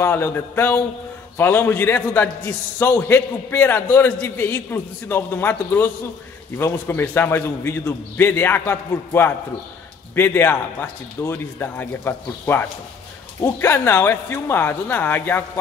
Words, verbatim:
Fala, Eudetão. Falamos direto da Dissol Recuperadoras de Veículos do Sinop do Mato Grosso e vamos começar mais um vídeo do B D A quatro por quatro. B D A, bastidores da Águia quatro por quatro. O canal é filmado na Águia